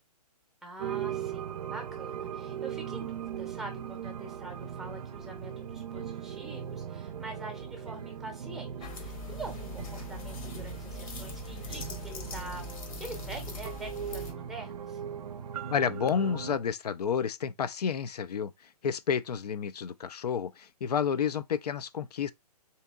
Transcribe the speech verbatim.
Ah, sim, bacana. Eu fico em dúvida, sabe, quando o adestrado fala que usa métodos positivos, mas age de forma impaciente. Tem algum comportamento durante as sessões que indica que ele está, que ele segue, né, técnicas modernas? Olha, bons adestradores têm paciência, viu? Respeitam os limites do cachorro e valorizam pequenas conquistas,